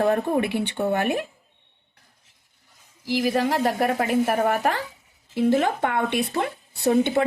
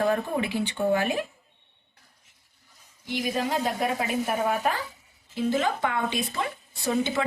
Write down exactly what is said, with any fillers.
వరకు ఉడికించుకోవాలి. ఈ విధంగా దగ్గర పడిన తర్వాత ఇందులో పావు టీ స్పూన్ శొంఠి పొడి